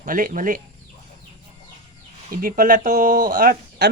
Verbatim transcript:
Mali, mali. Hindi pala to at